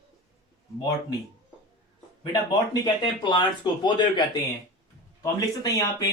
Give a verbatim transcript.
Botany. बेटा botany कहते हैं प्लांट्स को, पौधे को कहते हैं। तो हम लिख सकते हैं यहाँ पे